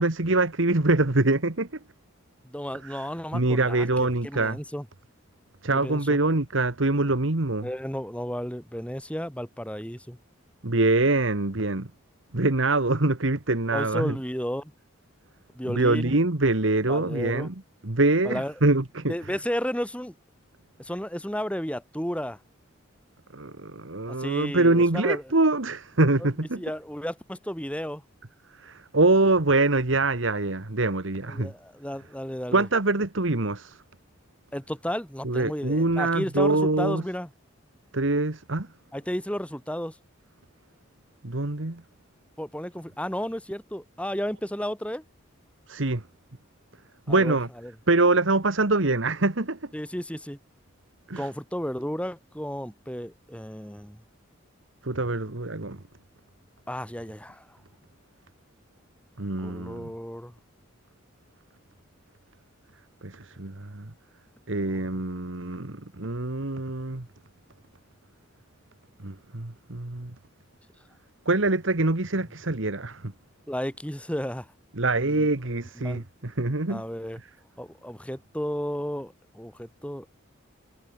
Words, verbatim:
Pensé que iba a escribir verde. No, no, no me Mira, acordaba, qué, qué Verónica. menso, qué Chao con menso. Verónica, tuvimos lo mismo. Eh, no, no vale. Venecia, Valparaíso. Bien, bien. Venado, no escribiste ¿Cuál se nada. olvidó? Violín, Violín, velero, valero. bien. B, Palabra- ok. B- BCR no es un, es una, es una abreviatura. Ah, pero Así, en es una inglés, abreviatura. pues. V C R, hubieras puesto video. Oh, bueno, ya, ya, ya. Démosle ya. Da- da- Dale, dale. ¿Cuántas verdes tuvimos? En total, no Tuve tengo idea. una, Aquí están los resultados, dos, mira. tres. ¿Ah? Ahí te dice los resultados. ¿Dónde? Po- Ponle confi- Ah, no, no es cierto. Ah, ya empezó la otra, ¿eh? Sí. A ver, Bueno, a ver. pero la estamos pasando bien. Sí, sí, sí, sí. Con fruto, verdura, con... pe- eh, Fruta, verdura. con- Ah, ya, ya, ya. Mm, Color... peso, ciudad. Em, mm, ujú, ujú. ¿Cuál es la letra que no quisieras que saliera? La X. La eh, X, sí. man- A ver. o- Objeto... Objeto...